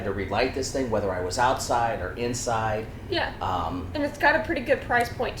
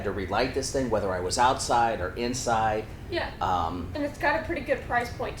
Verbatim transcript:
to relight this thing, whether I was outside or inside. Yeah. Um, and it's got a pretty good price point